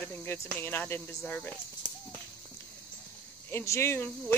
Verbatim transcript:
Have been good to me, and I didn't deserve it. In June, we